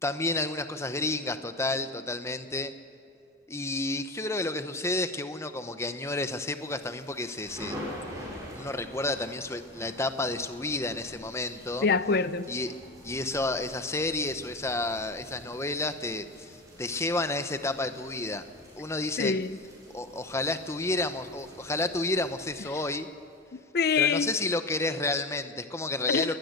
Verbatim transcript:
También algunas cosas gringas, total, totalmente. Y yo creo que lo que sucede es que uno como que añora esas épocas también porque se, se, uno recuerda también su, la etapa de su vida en ese momento. De acuerdo. Y, y eso, esas series o esa, esas novelas te, te llevan a esa etapa de tu vida. Uno dice, sí. o, ojalá estuviéramos, o, ojalá tuviéramos eso hoy, sí. Pero no sé si lo querés realmente. Es como que en realidad lo